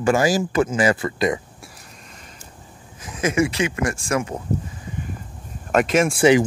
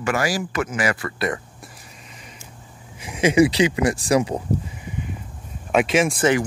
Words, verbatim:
but I am putting effort there. Keeping it simple. I can say